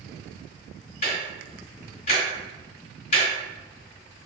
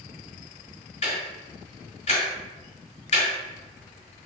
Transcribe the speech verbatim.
(no speech)